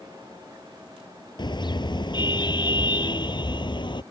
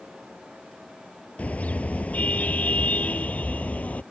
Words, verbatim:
(no speech)